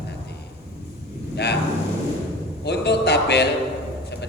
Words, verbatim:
nanti. Ya, untuk tabel